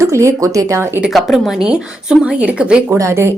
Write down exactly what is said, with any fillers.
அதுக்குள்ளேயே கொத்திட்டா, இதுக்கப்புறமா நீ சும்மா இருக்கவே கூடாது.